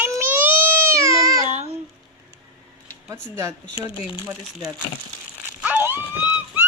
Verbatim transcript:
Tingnan lang. What's that? Show them. What is that?